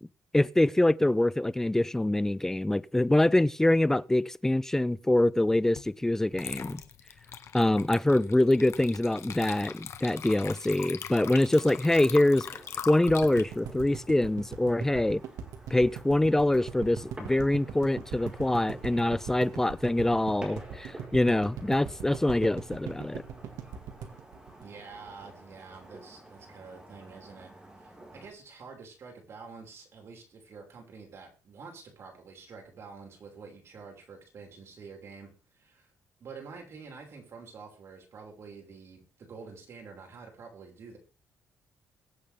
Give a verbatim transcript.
if they feel like they're worth it, like an additional mini game. Like the, what I've been hearing about the expansion for the latest Yakuza game, um, I've heard really good things about that that D L C. But when it's just like, hey, here's twenty dollars for three skins, or hey, pay twenty dollars for this very important to the plot and not a side plot thing at all, you know, that's that's when I get upset about it. Yeah, yeah, that's that's kind of the thing, isn't it? I guess it's hard to strike a balance, at least if you're a company that wants to properly strike a balance with what you charge for expansions to your game. But in my opinion, I think From Software is probably the, the golden standard on how to properly do that.